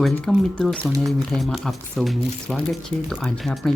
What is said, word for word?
Welcome મિત્રો, સોનેરી મીઠાઈમાં આપ સૌનું સ્વાગત છે। તો આજે આપણે